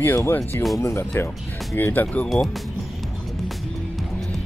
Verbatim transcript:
위험은 지금 없는 것 같아요. 이거 일단 끄고